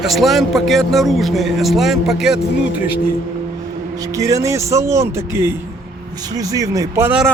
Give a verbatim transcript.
С-Line пакет наружний, С-Line пакет внутрішній. Шкіряний салон такий ексклюзивний, панорама.